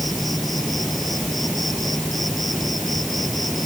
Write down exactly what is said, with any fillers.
(no speech)